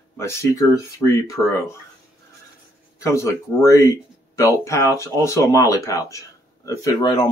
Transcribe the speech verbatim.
my Seeker three Pro. Comes with a great belt pouch, also a MOLLE pouch. It fit right on